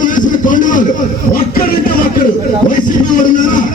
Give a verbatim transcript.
ఒక్కడంటే Okkadu YCP వాడున్నారా